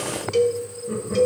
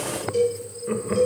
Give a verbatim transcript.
(no speech)